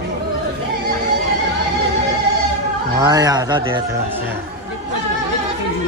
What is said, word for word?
哎呀，这得得是。